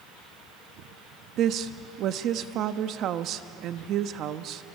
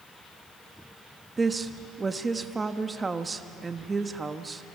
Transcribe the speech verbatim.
This was his father's house and his house.